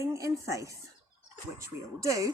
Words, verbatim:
and faith, which we all do,